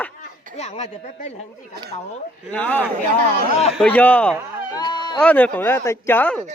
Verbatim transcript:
อย่างอ่ะจะไปไปหลังที่กันđầu tôi do ơ này phụ ra tay chớ